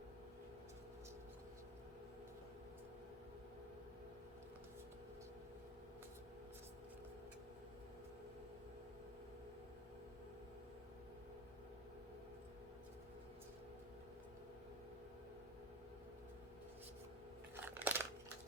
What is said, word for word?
(no speech)